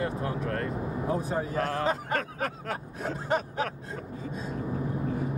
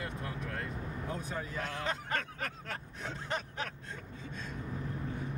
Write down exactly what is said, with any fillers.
Left hand drive. Oh, sorry, yeah. Uh,